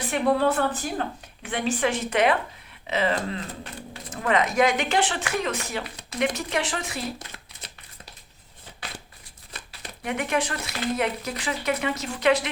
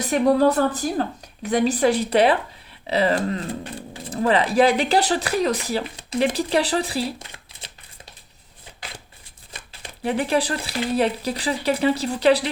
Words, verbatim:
Ces moments intimes, les amis Sagittaires. Euh, voilà, il y a des cachotteries aussi, hein, des petites cachotteries. Il y a des cachotteries, il y a quelque chose, quelqu'un qui vous cache des